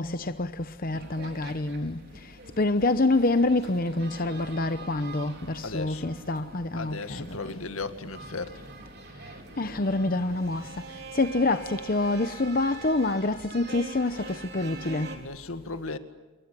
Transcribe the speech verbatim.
Se c'è qualche offerta magari per un viaggio a novembre mi conviene cominciare a guardare quando? Verso adesso, fine estate? Ah, adesso okay. Trovi delle ottime offerte. Eh, allora mi darò una mossa. Senti, grazie, ti ho disturbato, ma grazie tantissimo, è stato super utile. Nessun problema.